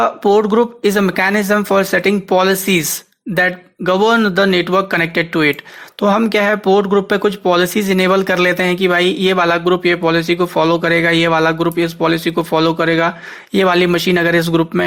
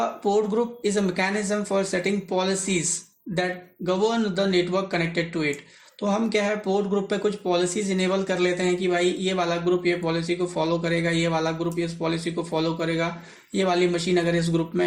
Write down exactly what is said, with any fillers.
A port group is a mechanism for setting policies that govern the network connected to it. तो हम क्या है port group पे कुछ पॉलिसीज इनेबल कर लेते हैं कि भाई ये वाला ग्रुप ये पॉलिसी को फॉलो करेगा, ये वाला ग्रुप इस पॉलिसी को फॉलो करेगा, ये वाली मशीन अगर इस ग्रुप में